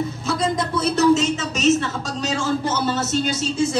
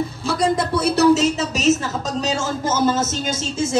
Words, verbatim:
Maganda po itong database na kapag meron po ang mga senior citizen